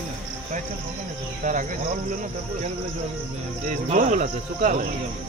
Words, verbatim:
তার আগে জল হলো না, তারপর জল হলো, শুকালে